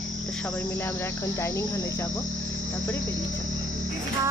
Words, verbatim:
তো সবাই মিলে আমরা এখন ডাইনিং হলে যাব, তারপরে বেরিয়ে যাব।